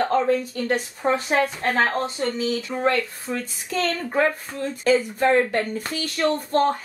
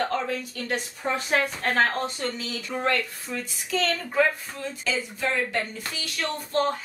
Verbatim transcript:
orange in this process, and I also need grapefruit skin. Grapefruit is very beneficial for